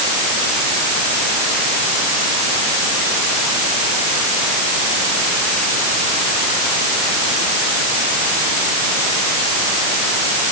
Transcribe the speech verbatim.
(no speech)